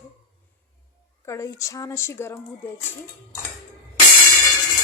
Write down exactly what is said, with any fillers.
कढई छान अशी गरम होऊ द्यायची.